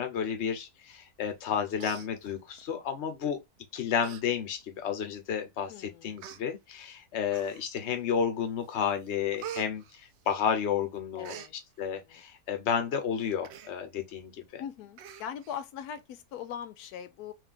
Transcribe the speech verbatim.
Böyle bir, eee, tazelenme duygusu ama bu ikilemdeymiş gibi az önce de Hımm. bahsettiğin gibi. Eee, işte, hem yorgunluk hâli hem bahar yorgunluğu, Evet. işte, eee, bende oluyor, eee, dediğin Hı gibi. hı. Yani, bu aslında herkeste olan bir şey. Bu